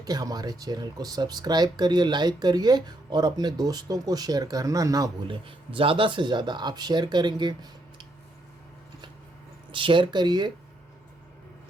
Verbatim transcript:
कि हमारे चैनल को सब्सक्राइब करिए, लाइक करिए और अपने दोस्तों को शेयर करना ना भूलें। ज़्यादा से ज़्यादा आप शेयर करेंगे, शेयर करिए